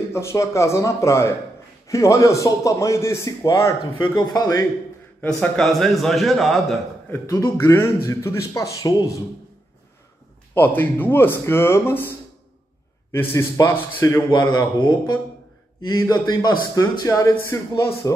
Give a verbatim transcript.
a sua casa na praia. E olha só o tamanho desse quarto, foi o que eu falei. Essa casa é exagerada, é tudo grande, tudo espaçoso. Ó, tem duas camas, esse espaço que seria um guarda-roupa, e ainda tem bastante área de circulação.